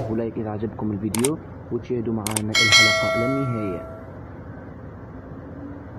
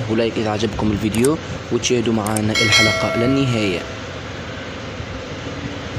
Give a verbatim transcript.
ولايك إذا عجبكم الفيديو وتشاهدوا معنا الحلقة للنهاية.